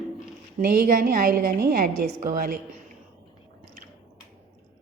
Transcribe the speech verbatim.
నెయ్యి కానీ ఆయిల్ కానీ యాడ్ చేసుకోవాలి.